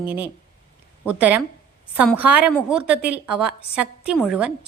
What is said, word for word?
ഇങ്ങനെ. ഉത്തരം: സംഹാര മുഹൂർത്തത്തിൽ അവ ശക്തി മുഴുവൻ